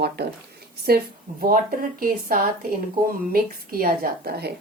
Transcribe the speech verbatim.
Water. सिर्फ water के साथ इनको मिक्स किया जाता है।